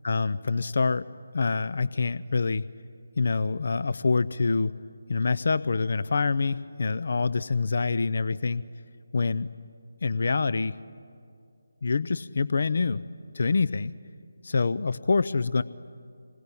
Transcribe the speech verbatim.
Um, from the start, uh, I can't really, you know, uh, afford to, you know, mess up or they're going to fire me. You know, all this anxiety and everything. When in reality, you're just you're brand new to anything. So of course there's going